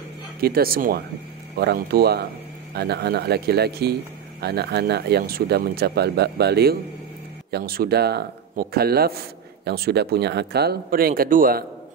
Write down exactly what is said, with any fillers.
Kita semua, orang tua, anak-anak laki-laki, anak-anak yang sudah mencapai baligh, yang sudah mukallaf, yang sudah punya akal. Yang kedua,